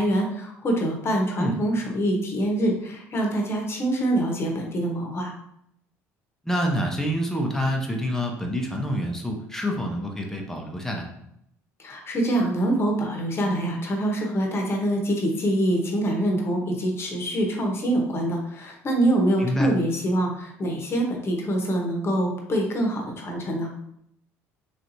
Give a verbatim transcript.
园或者办传统手艺体验日，让大家亲身了解本地的文化。那哪些因素它决定了本地传统元素是否能够可以被保留下来？是这样，能否保留下来呀、常常是和大家的集体记忆、情感认同以及持续创新有关的。那你有没有明白。特别希望哪些本地特色能够被更好的传承呢？